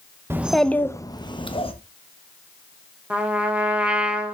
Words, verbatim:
Aduh.